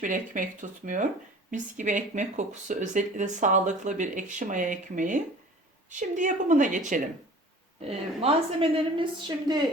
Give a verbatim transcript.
bir ekmek tutmuyor. Mis gibi ekmek kokusu, özellikle sağlıklı bir ekşi maya ekmeği. Şimdi yapımına geçelim. Ee, malzemelerimiz şimdi